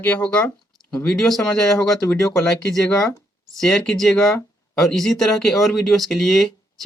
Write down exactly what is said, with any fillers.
गया होगा, वीडियो समझ आया होगा तो वीडियो को लाइक कीजिएगा, शेयर कीजिएगा और इसी तरह के और वीडियोस के लिए